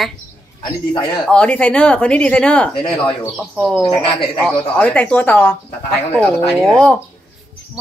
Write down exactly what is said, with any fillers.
อันนี้ดีไซเนอร์อ๋อดีไซเนอร์คนนี้ดีไซเนอร์ดีไซเนอร์รออยู่โอ้โหแต่งงานเสร็จแต่งตัวต่ออ๋อแต่งตัวต่อสไตล์เขาเลยสไตล์นี้เลย